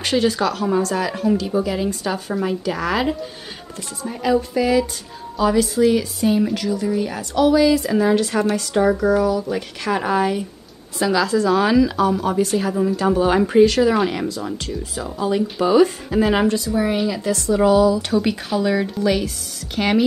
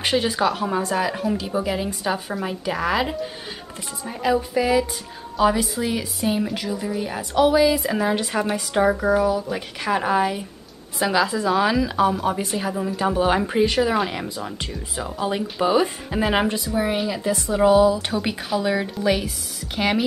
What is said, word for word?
Actually just got home. I was at Home Depot getting stuff for my dad. This is my outfit. Obviously same jewelry as always, and then I just have my Stargirl like cat eye sunglasses on. Um obviously have the link down below. I'm pretty sure they're on Amazon too, so I'll link both. And then I'm just wearing this little taupey colored lace cami.